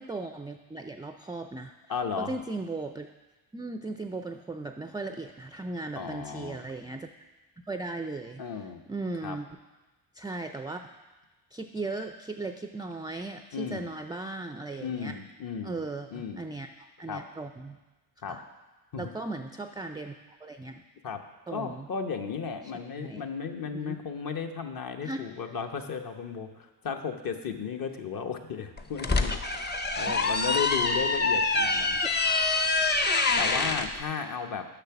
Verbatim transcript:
ตรงอะเป็นคนละเอียดรอบคอบนะอ้าวเหรอเพราะจริงๆโบเป็นอืมจริงๆโบเป็นคนแบบไม่ค่อยละเอียดนะทำงานแบอ๋บบัญชีอะไรออย่างเงี้ยจะไม่ค่อยได้เลยเอออืมครับใช่แต่ว่าคิดเยอะคิดเล็กคิดน้อยที่อืมจะน้อยบ้างอะไรออืมย่างเงี้ยอืมเอออืมอันเนี้ยอัครับนเนี้ยตรงครับ ค่ะแล้วก็เหมือนชอบการเรียนรู้อะไรเงี้ยครับก็ตรงก็อย่างนี้แหละมันไม่ใช่มันไม่มันอืมมันคงไม่ได้ทำนายได้ถูกแบบร้อยเปอร์เซ็นต์หรอกคุณโบสักหกเจ็ดสิบนี่ก็ถือว่าโอเคเออมันไม่ได้ดูได้ละเอียดขนาดนั้นแต่ว่าถ้าเอาแบบ